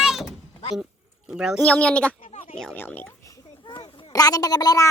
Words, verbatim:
browse మ్యావ్ మ్యావ్ నిగా మ్యావ్ మ్యావ్ నిగా రాజంటే రెబలే రా